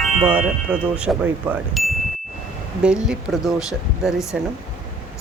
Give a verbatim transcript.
வார பிரதோஷ வழிபாடு. வெள்ளி பிரதோஷ தரிசனம்